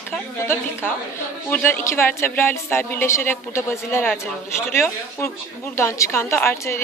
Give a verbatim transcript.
Bu da pika. Burada iki vertebralisler birleşerek burada baziler arteri oluşturuyor. Buradan çıkan da arteri